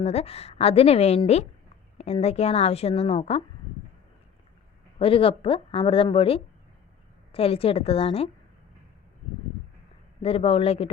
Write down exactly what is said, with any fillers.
അതിന് വേണ്ടി എന്തൊക്കെയാണ് ആവശ്യമെന്ന് നോക്കാം. ഒരു കപ്പ് അമൃതം പൊടി ചലിച്ചെടുത്തതാണ്. ഇതൊരു ബൗളിലേക്ക് ഇട്ട്